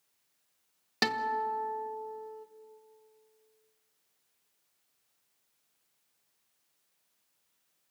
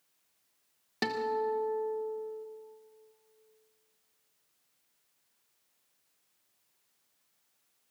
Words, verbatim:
(no speech)